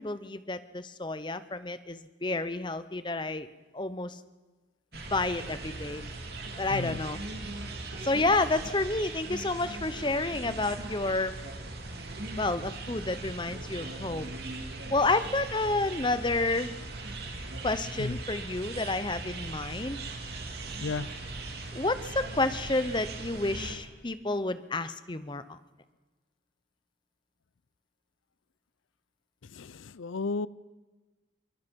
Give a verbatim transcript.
believe that the soya from it is very healthy that I almost buy it every day. But I don't know. So yeah, that's for me. Thank you so much for sharing about your, well, a food that reminds you of home. Well, I've got another question for you that I have in mind. Yeah. What's a question that you wish people would ask you more often? Oh,